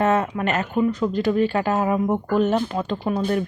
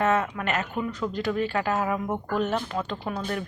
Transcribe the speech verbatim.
মানে এখন সবজি টবজি কাটা আরম্ভ করলাম, অতক্ষণ ওদের